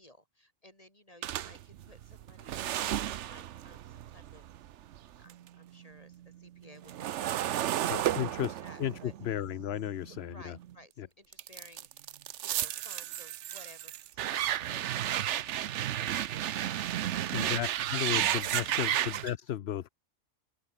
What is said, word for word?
meal. And then, you know, you might can put some money in some type of, I'm, I'm sure a, a C P A will do interest that, interest but, bearing. I know you're saying, right, yeah, right, yeah. Some interest bearing, you know, funds or whatever. Exactly. In other words, the best of the best of both